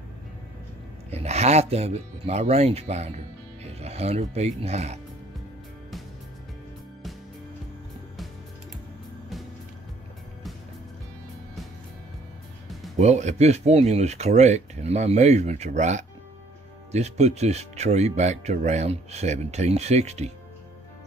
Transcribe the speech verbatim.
And the height of it with my rangefinder is one hundred feet in height. Well, if this formula is correct and my measurements are right, this puts this tree back to around seventeen sixty.